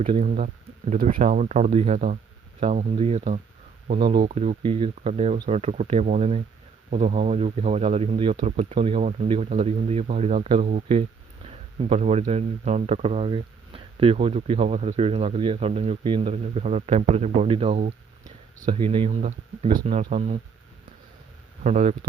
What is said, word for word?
ਵਿੱਚ ਨਹੀਂ ਹੁੰਦਾ। ਜਦੋਂ ਵੀ ਸ਼ਾਮ ਢਲਦੀ ਹੈ ਤਾਂ ਸ਼ਾਮ ਹੁੰਦੀ ਹੈ ਤਾਂ ਉਦੋਂ ਲੋਕ ਜੋ ਕਿ ਕਰਦੇ ਆ ਸਵੈਟਰ ਕੋਟੀਆਂ ਪਾਉਂਦੇ ਨੇ। ਉਦੋਂ ਹਵਾ ਜੋ ਕਿ ਹਵਾ ਚੱਲ ਰਹੀ ਹੁੰਦੀ ਹੈ, ਉੱਤਰ ਪੱਛਮ ਦੀ ਹਵਾ ਠੰਡੀ ਹੋ ਚੱਲ ਰਹੀ ਹੁੰਦੀ ਹੈ। ਪਹਾੜੀ ਇਲਾਕਿਆਂ ਤੋਂ ਹੋ ਕੇ ਬਰਫਬਾਰੀ ਦੇ ਨਾਲ ਟਕਰਾ ਕੇ ਅਤੇ ਉਹ ਜੋ ਕਿ ਹਵਾ ਸਾਡੇ ਸਰੀਰ ਨੂੰ ਲੱਗਦੀ ਹੈ, ਸਾਡੇ ਜੋ ਕਿ ਅੰਦਰ ਜੋ ਕਿ ਸਾਡਾ ਟੈਂਪਰੇਚਰ ਬੋਡੀ ਦਾ ਉਹ ਸਹੀ ਨਹੀਂ ਹੁੰਦਾ, ਜਿਸ ਨਾਲ ਸਾਨੂੰ ਸਾਡਾ